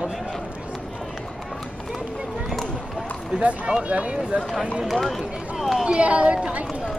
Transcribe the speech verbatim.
Is that, oh, that is, that's Tiny and Barney. Yeah, they're tiny.